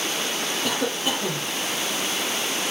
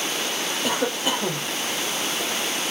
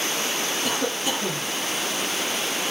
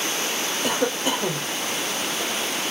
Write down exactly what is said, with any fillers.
(no speech)